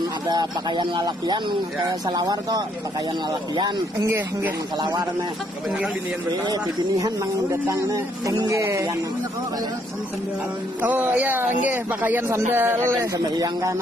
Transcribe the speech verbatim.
Ada pakaian lalakian kayak selawar toh, pakaian lalakian. Nggih, nggih. Selawar mah. Nggih, bibinian mang datang mah. Nggih. Oh iya, nggih, pakaian sandal. Sembahyang kan.